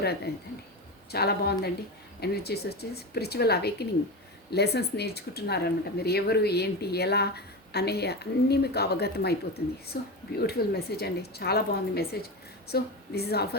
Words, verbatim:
అండి చాలా బాగుందండి. అండ్ వచ్చేసి వచ్చేసి స్పిరిచువల్ అవేకనింగ్ లెసన్స్ నేర్చుకుంటున్నారనమాట. మీరు ఎవరు ఏంటి ఎలా అనే అన్నీ మీకు అవగతం అయిపోతుంది. సో బ్యూటిఫుల్ మెసేజ్ అండి, చాలా బాగుంది message. So this is all for